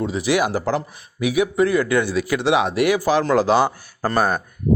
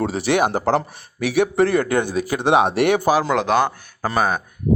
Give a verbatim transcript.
கொடுத்துச்சு. அந்த படம் மிகப்பெரிய வெற்றி அடைஞ்சது. கிட்டத்தட்ட அதே ஃபார்முலா தான் நம்ம